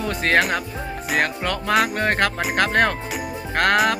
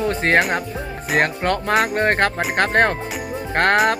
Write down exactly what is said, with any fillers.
เสียงครับเสียงเพราะมากเลยครับสวัสดีครับเร็วครับ